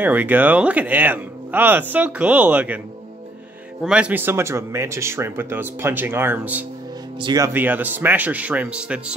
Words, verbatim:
There we go. Look at him. Oh, that's so cool looking. Reminds me so much of a mantis shrimp with those punching arms. Because you got the uh, the smasher shrimps that